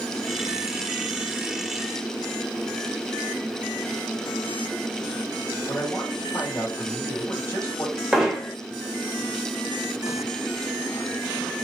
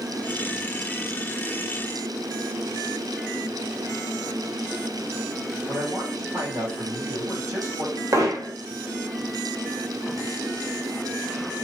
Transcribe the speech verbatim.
What I wanted to find out from you was just what